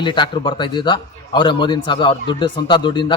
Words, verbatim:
ಇಲ್ಲಿ ಟ್ರ್ಯಾಕ್ಟರ್ ಬರ್ತಾ ಇದ್ದಿದ್ದ ಅವರೇ ಮೋದಿನ ಸಾಹೇಬ್ ಅವ್ರ ದುಡ್ಡು ಸ್ವಂತ ದುಡ್ಡಿಂದ